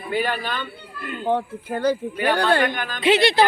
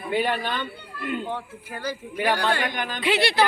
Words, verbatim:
मेरा नाम मेरा माता का नाम